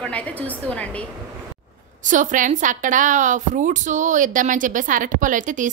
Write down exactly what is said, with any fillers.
అయితే చూస్తూ ఉండండి. సో ఫ్రెండ్స్, అక్కడ ఫ్రూట్స్ ఇద్దామని చెప్పేసి అరటిపళ్ళు అయితే తీసుకు